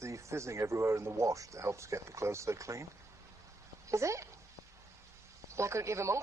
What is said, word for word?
the fizzing everywhere in the wash that helps get the clothes so clean. Is it? Well, I could give him on